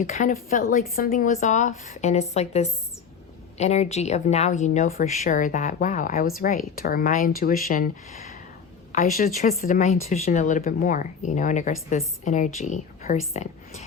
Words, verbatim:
you kind of felt like something was off, and it's like this energy of now you know for sure that, wow, I was right, or my intuition, I should have trusted in my intuition a little bit more, you know, in regards to this energy person.